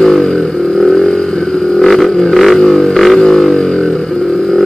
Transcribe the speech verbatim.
(no speech)